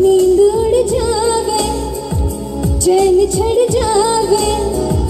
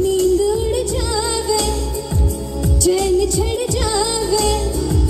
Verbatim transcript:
नींद उड़ जावे, चैन छड़ जावे।